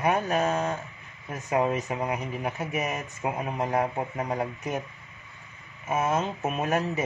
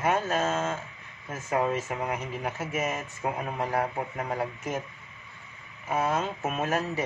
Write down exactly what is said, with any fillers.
Hana. And sorry sa mga hindi nakagets kung anong malapot na malagkit ang pumulande.